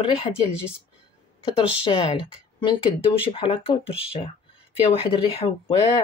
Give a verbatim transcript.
الريحه ديال الجسم كترشيها لك من كدوشي بحال هكا وترشيها، فيها واحد الريحه واعره